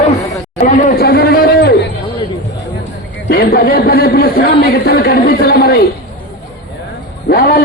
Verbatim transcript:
చంద్ర గారు నేను పదే పదే పిలుస్తున్నాం, మీకు ఇతరులు కనిపించాల మరి రావాలి.